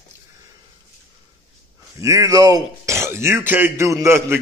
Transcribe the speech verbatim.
You know, you can't do nothing to